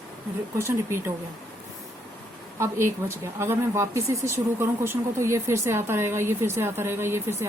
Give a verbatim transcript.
Question repeat हो गया। अब एक बच गया। अगर मैं वापस से शुरू करूं क्वेश्चन को तो ये फिर से आता रहेगा, ये फिर से आता रहेगा, ये फिर से